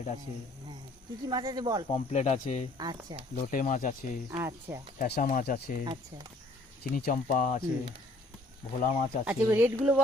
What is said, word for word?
আছে কি কি মাছ আছে বল? পমপ্লেট আছে, আচ্ছা, লোটে মাছ আছে, আচ্ছা, টাসা মাছ আছে, আচ্ছা, চিনি চম্পা আছে, ভোলা মাছ আছে। আচ্ছা রেট গুলো